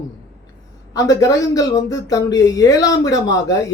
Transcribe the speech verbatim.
அந்த கிரகங்கள் வந்து தன்னுடைய ஏழாம் இடமாக